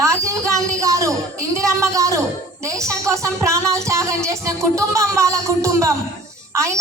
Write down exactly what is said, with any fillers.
రాజీవ్ గాంధీ గారు, ఇందిరమ్మ గారు దేశం కోసం ప్రాణాలు త్యాగం చేసిన కుటుంబం వాళ్ళ కుటుంబం.